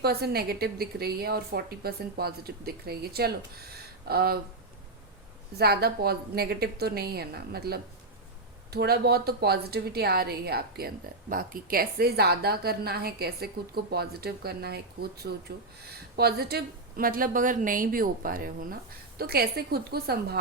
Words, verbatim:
Percent negative दिख रही है और फोर्टी परसेंट पॉजिटिव दिख रही है। चलो ज़्यादा नेगेटिव तो नहीं है ना, मतलब थोड़ा बहुत तो पॉजिटिविटी आ रही है आपके अंदर। बाकी कैसे ज़्यादा करना है, कैसे खुद को पॉजिटिव करना है, खुद सोचो। पॉजिटिव मतलब अगर नहीं भी हो पा रहे हो ना, तो कैसे खुद को संभाल